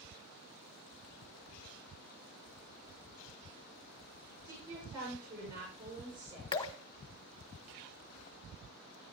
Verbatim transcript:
Take your time to an apple and say,